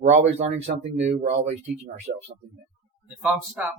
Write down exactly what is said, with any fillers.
We're always learning something new. We're always teaching ourselves something new. If I'm stopping